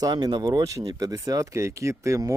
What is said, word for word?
самі наворочені п'ятдесятки, які ти можеш